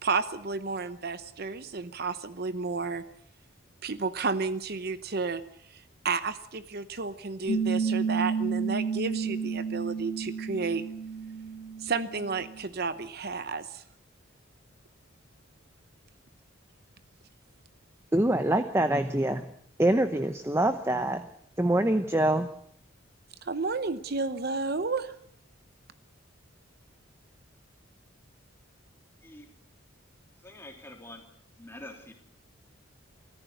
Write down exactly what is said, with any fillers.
possibly more investors and possibly more people coming to you to ask if your tool can do this or that, and then that gives you the ability to create something like Kajabi has. Ooh, I like that idea. Interviews, love that. Good morning, Jill. Good morning, Jill Lowe. The thing I kind of want meta